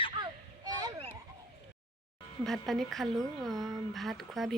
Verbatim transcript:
ভাত পানী খালোঁ। ভাত খোৱা